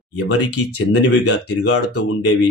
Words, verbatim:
ఎవరికి చెందనివిగా తిరుగాడుతూ ఉండేవి.